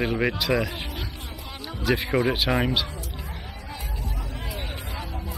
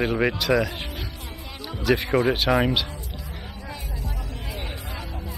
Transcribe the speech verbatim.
A little bit uh, difficult at times.